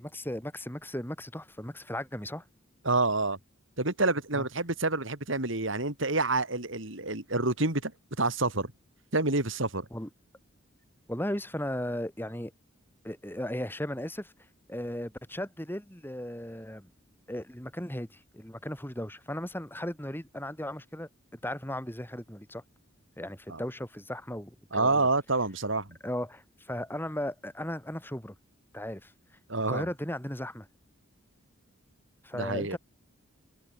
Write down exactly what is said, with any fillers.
ماكس ماكس ماكس ماكس تحفه، ماكس في العجمي صح. اه اه. طب انت لما بت- لما اه. بتحب تسافر بتحب تعمل ايه؟ يعني انت ايه ع... ال... ال... ال... الروتين بتاع بتاع السفر؟ تعمل ايه في السفر؟ وال- والله يا يوسف انا يعني، آه، آه، يا هشام انا اسف، آه، بتشد لل آه، آه، للمكان الهادي، المكان ما فيهوش دوشه. فانا مثلا خالد بن وليد انا عندي معاه مشكله، انت عارف ان هو عامل ازاي خالد بن وليد صح؟ يعني في اه الدوشه وفي الزحمه والكلام ده. اه، آه طبعا بصراحة. اه. فانا ما انا انا في شبرا، انت عارف، في اه القاهره الدنيا عندنا زحمه. ده فانت حقيقة.